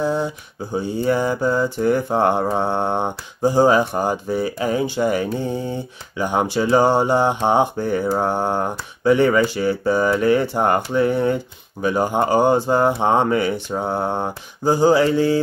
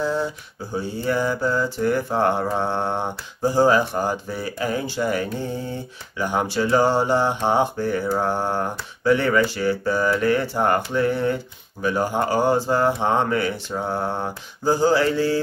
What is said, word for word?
והוא יהיה בתפארה, והוא אחד ואין שני, לעם שלו להכבירה, בלי ראשית בלי תכלית, ולא העוז והמשרה, והוא אלי